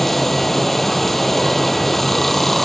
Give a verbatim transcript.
(no speech)